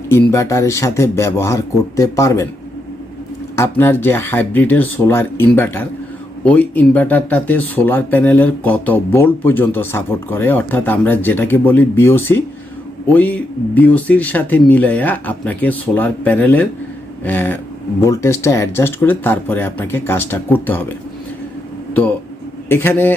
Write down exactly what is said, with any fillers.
ইনভার্টারের সাথে ব্যবহার করতে পারবেন। আপনার যে হাইব্রিডের সোলার ইনভার্টার, ওই ইনভার্টারটাতে সোলার প্যানেলের কত ভোল্ট পর্যন্ত সাপোর্ট করে, অর্থাৎ আমরা যেটাকে বলি বিওসি, ওই বিওসির সাথে মিলাইয়া আপনাকে সোলার প্যানেলের ভোল্টেজটা অ্যাডজাস্ট করে তারপরে আপনাকে কাজটা করতে হবে। তো এখানে